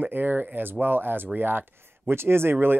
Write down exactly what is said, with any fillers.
Air as well as React, which is a really